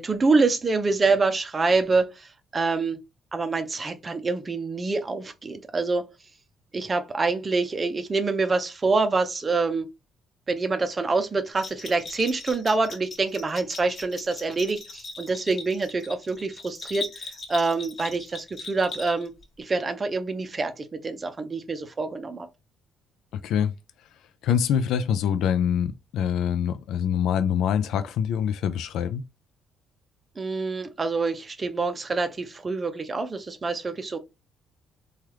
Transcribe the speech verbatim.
To-do-Listen irgendwie selber schreibe, ähm, aber mein Zeitplan irgendwie nie aufgeht. Also, ich habe eigentlich i ich nehme mir was vor, was, ähm, wenn jemand das von außen betrachtet, vielleicht zehn Stunden dauert und ich denke immer: „Ah, in zwei Stunden ist das erledigt." Und deswegen bin ich natürlich oft wirklich frustriert, ähm, weil ich das Gefühl habe, ähm, ich werde einfach irgendwie nie fertig mit den Sachen, die ich mir so vorgenommen habe. Okay. Könntest du mir vielleicht mal so deinen, äh, no also normalen normalen Tag von dir ungefähr beschreiben? Hm, also, ich stehe morgens relativ früh wirklich auf. Das ist meist wirklich so